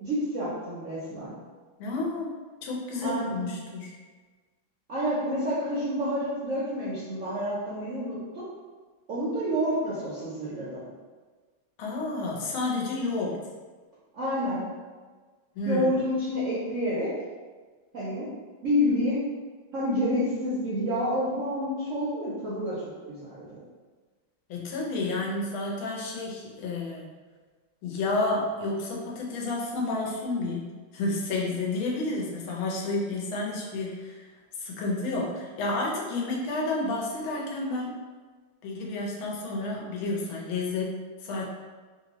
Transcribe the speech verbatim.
Cips yaptım resmen. Ya, çok güzel Aynen. olmuştur. Aynen, mesela kajun baharatı dökmemiştim. Baharatlamayı unuttum. Onu da yoğurtla sos hazırladım. A! Sadece yoğurt. Aynen. Hımm. Yoğurdun içine ekleyerek, hani, bildiğin hem gereksiz bir yağ alımı almış oldum ve tadı da çok güzeldi. E, tabii, yani, zaten şey, eee, yağ yoksa patates aslında masum bir sebze diyebiliriz. Mesela haşlayıp yesen hiçbir sıkıntı yok. Ya, artık yemeklerden bahsederken ben belli bir yaştan sonra biliyorsun, hani, lezzet